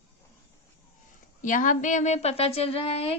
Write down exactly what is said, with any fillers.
यहाँ पे हमें पता चल रहा है